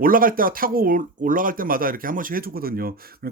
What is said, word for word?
올라갈 때 타고 올라갈 때마다 이렇게 한 번씩 해주거든요.